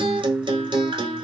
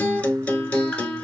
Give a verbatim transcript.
(no speech)